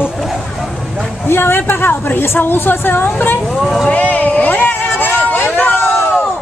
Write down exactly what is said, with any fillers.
Y haber pagado, pero ¿y ese abuso de ese hombre?